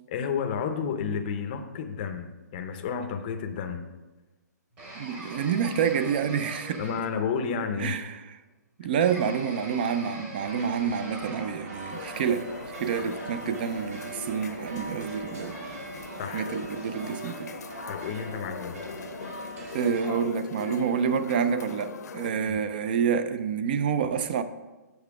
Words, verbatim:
ايه هو العضو اللي بينقي الدم، يعني مسؤول عن تنقية الدم؟ دي محتاجة دي يعني. لما انا بقول يعني ايه. لا، معلومة معلومة عامة معلومة عامة عامة أوي يعني. الكلى الكلى اللي بتنقي الدم من السموم، من قصدي الحاجات صح. اللي بتضر الجسم كده. طب قول لي انت معلومة. أه هقول لك معلومة، وقول لي برضه عندك ولا لأ. أه هي إن مين هو أسرع